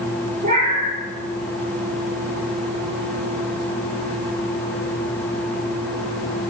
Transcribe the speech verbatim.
(no speech)